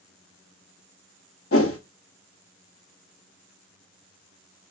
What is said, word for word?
(no speech)